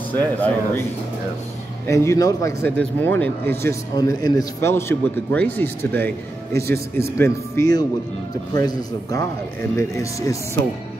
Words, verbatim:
said, so, I agree. Yes. And you know, like I said this morning, it's just on the, in this fellowship with the Gracies today. It's just it's been filled with mm-hmm. the presence of God, and that it's it's so